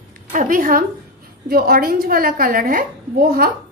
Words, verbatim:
अभी हम जो ऑरेंज वाला कलर है वो हम